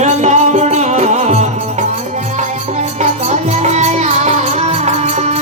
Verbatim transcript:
(no speech)